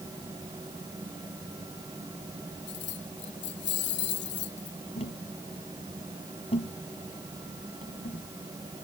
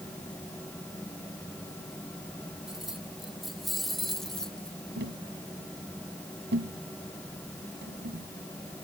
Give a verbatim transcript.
(no speech)